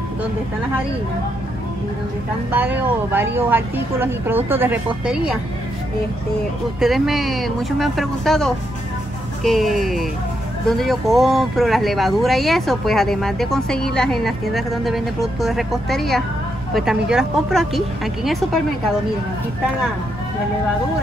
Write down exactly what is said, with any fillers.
donde están las harinas y donde están varios, varios artículos y productos de repostería. Este, ustedes me, muchos me han preguntado que dónde yo compro las levaduras y eso. Pues además de conseguirlas en las tiendas donde venden productos de repostería, pues también yo las compro aquí, aquí en el supermercado. Miren, aquí están las la levaduras.